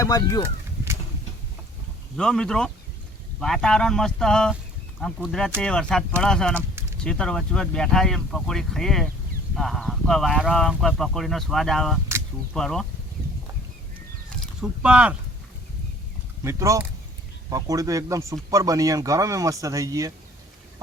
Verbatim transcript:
મારજો જો મિત્રો વાતાવરણ મસ્ત હ આમ કુદરતી વરસાદ પડે છે અને ખેતર વચ્ચે વચ્ચે બેઠા એમ પકોડી ખાઈએ હા કોઈ વાયરો કોઈ પકોડીનો સ્વાદ આવે સુપર હો સુપર મિત્રો પકોડી તો એકદમ સુપર બની અને ગરમ એ મસ્ત થઈ ગઈ